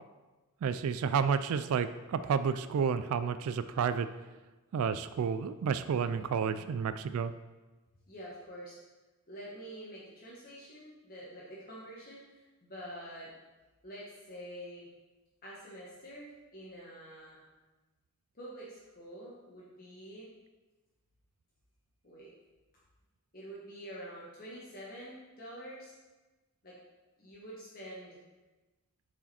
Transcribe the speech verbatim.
I see. So how much is like a public school and how much is a private uh, school? By school, I mean college in Mexico. Yeah, of course. Let me make the translation, the like the conversion, but let's say a semester in a public school would be wait, it would be around twenty-seven dollars. Like you would spend